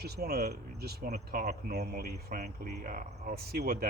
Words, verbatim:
Just want to just want to talk normally, frankly. Uh, I'll see what that